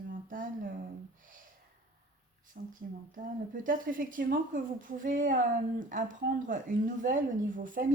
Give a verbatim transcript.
sentimentale, euh, sentimentale. Peut-être effectivement que vous pouvez euh, apprendre une nouvelle au niveau familial.